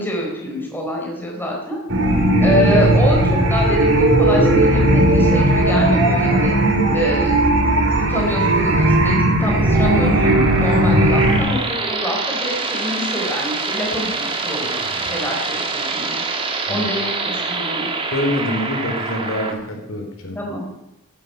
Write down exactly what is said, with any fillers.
öyküymüş olan yazıyor zaten. Eee, o çok daha dediğim gibi kolaylaştırıcı bir şey gibi gelmiyor. Böyle bir eee tutamıyorsun, işte tam ısıramıyorsun normal lafta. Bu lafta direkt kelime şey vermiş. Lafa gitmiş oluyor. Şeyler söylüyorsun. Onu demek istedim. Görmedim. Bir bakacağım, daha dikkatli bakacağım. Tamam.